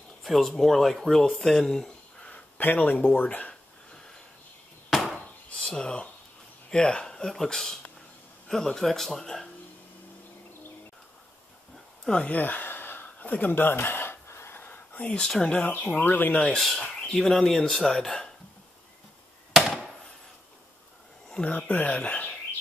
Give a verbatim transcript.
Feels more like real thin paneling board. So yeah, that looks that looks excellent. Oh yeah, I think I'm done. These turned out really nice, even on the inside. Not bad.